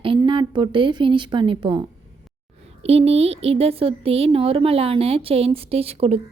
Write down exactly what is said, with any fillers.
எண்ணாட் போட்டு ஃபினிஷ் பண்ணிப்போம். இனி இதை சுற்றி நார்மலான செயின் ஸ்டிச் கொடு